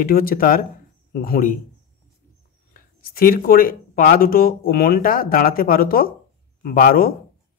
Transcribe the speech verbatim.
এটি হচ্ছে তার ঘুড়ি। স্থির করে পা দুটো ও মনটা দাঁড়াতে পারো তো বারো